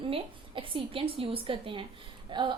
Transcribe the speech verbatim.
में excipients use करते हैं।